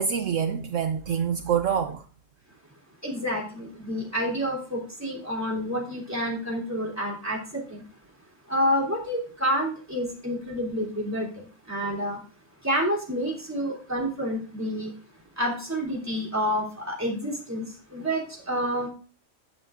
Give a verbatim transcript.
resilient when things go wrong. Exactly. The idea of focusing on what you can control and accepting uh, what you can't is incredibly liberating. And uh, Camus makes you confront the absurdity of uh, existence, which uh,